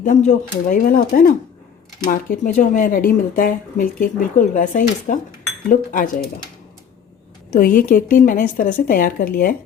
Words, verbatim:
एकदम जो हलवाई वाला होता है ना, मार्केट में जो हमें रेडी मिलता है मिल्क केक, बिल्कुल वैसा ही इसका लुक आ जाएगा। तो ये केक टिन मैंने इस तरह से तैयार कर लिया है।